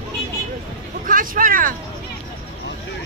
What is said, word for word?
Bu kaç para?